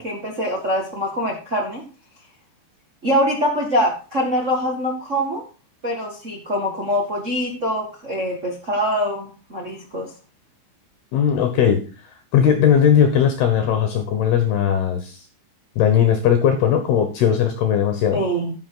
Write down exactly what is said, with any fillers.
que empecé otra vez como a comer carne. Y ahorita pues ya carnes rojas no como, pero sí como como pollito, eh, pescado, mariscos. Mm, ok, porque tengo entendido que las carnes rojas son como las más dañinas para el cuerpo, ¿no? Como si uno se las come demasiado. Sí.